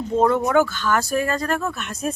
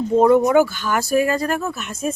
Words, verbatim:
বড় বড় ঘাস হয়ে গেছে, দেখো ঘাসের